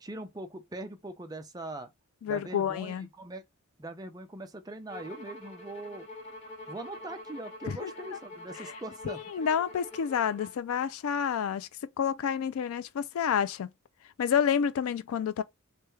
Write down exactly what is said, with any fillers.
tira um pouco, perde um pouco dessa da vergonha e Vergonha. come, da vergonha e começa a treinar. Eu mesmo vou, vou anotar aqui, ó, porque eu gostei, sabe, dessa situação. Sim, dá uma pesquisada, você vai achar. Acho que se colocar aí na internet você acha. Mas eu lembro também de quando eu tava